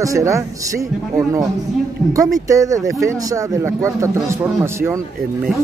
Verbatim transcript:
¿Será sí o no? Comité de Defensa de la Cuarta Transformación en México.